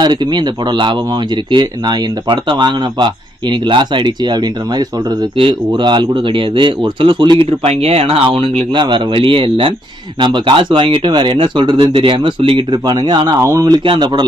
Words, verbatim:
யாருக்குமே இந்த படம் லாபமாக அமைஞ்சிருக்கு. நான் இந்த படத்தை வாங்கினப்பா எனக்கு லாஸ் ஆகிடுச்சு அப்படின்ற மாதிரி சொல்கிறதுக்கு ஒரு ஆள் கூட கிடையாது. ஒரு சொல்ல சொல்லிக்கிட்டு இருப்பாங்க, ஆனால் அவனுங்களுக்குலாம் வேறு வழியே இல்லை. நம்ம காசு வாங்கிட்டு வேறு என்ன சொல்கிறதுன்னு தெரியாமல் சொல்லிக்கிட்டு இருப்பானுங்க. ஆனால் அவனுங்களுக்கே அந்த படம்